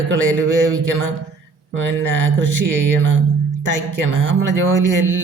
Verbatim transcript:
അടുക്കളയിൽ വേവിക്കണം, പിന്നെ കൃഷി ചെയ്യണം, തയ്ക്കണം, നമ്മളെ ജോലിയെല്ലാം